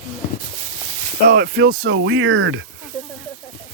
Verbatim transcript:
Oh, it feels so weird.